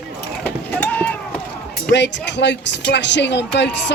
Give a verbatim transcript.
Red cloaks flashing on both sides.